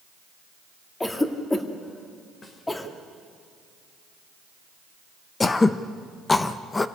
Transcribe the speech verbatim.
(no speech)